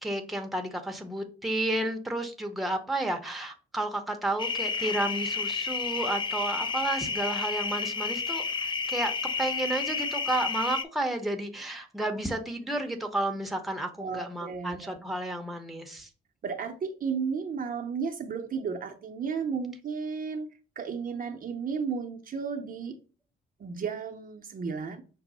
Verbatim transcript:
cake yang tadi Kakak sebutin, terus juga apa ya, kalau Kakak tahu kayak tiramisu atau apalah segala hal yang manis-manis tuh kayak kepengen aja gitu, Kak. Malah aku kayak jadi nggak bisa tidur gitu kalau misalkan aku nggak makan Oke. suatu hal yang manis. Berarti ini malamnya sebelum tidur, artinya mungkin keinginan ini muncul di jam sembilan?